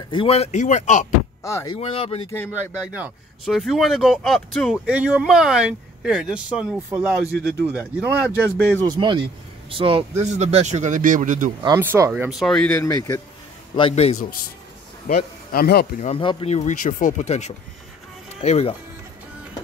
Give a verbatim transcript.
He went he went up. All right, he went up and he came right back down. So if you want to go up too, in your mind, here, this sunroof allows you to do that. You don't have Jeff Bezos' money, so this is the best you're going to be able to do. I'm sorry. I'm sorry you didn't make it like Bezos. But I'm helping you. I'm helping you reach your full potential. Here we go.